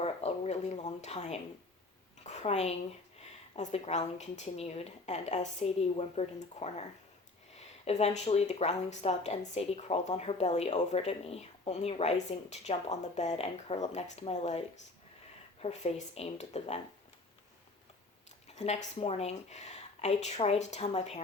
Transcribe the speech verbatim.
a really long time, crying as the growling continued and as Sadie whimpered in the corner. Eventually, the growling stopped and Sadie crawled on her belly over to me, only rising to jump on the bed and curl up next to my legs, her face aimed at the vent. The next morning, I tried to tell my parents